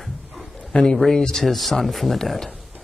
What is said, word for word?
And he raised his son from the dead.